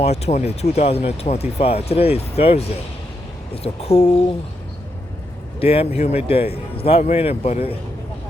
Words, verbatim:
March twentieth, two thousand twenty-five. Today is Thursday. It's a cool, damn humid day. It's not raining, but it,